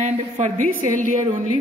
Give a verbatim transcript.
And for this earlier only